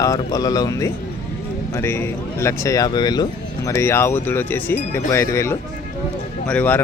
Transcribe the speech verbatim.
ఆరు పళ్ళలో ఉంది. మరి లక్ష యాభై వేలు. మరి ఆవు దూడ వచ్చేసి డెబ్బై ఐదు వేలు. మరి వారం